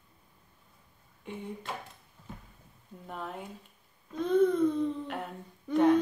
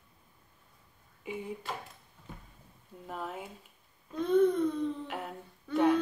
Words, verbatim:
eight, nine, and ten.